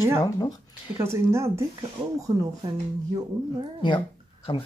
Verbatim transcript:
Ja, nog. Ik had inderdaad dikke ogen nog en hieronder. Ja.